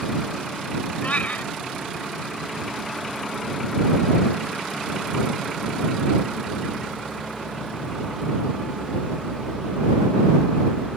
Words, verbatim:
(no speech)